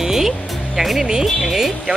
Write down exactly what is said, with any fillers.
Yang ini nih, yang ini. Coba